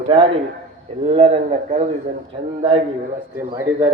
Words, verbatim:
ಓಡಾಡಿ ಎಲ್ಲರನ್ನ ಕರೆದು ಇದನ್ನು ಚೆಂದಾಗಿ ವ್ಯವಸ್ಥೆ ಮಾಡಿದ್ದಾರೆ.